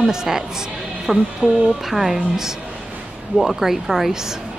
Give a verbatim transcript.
sets from four pounds. What a great price.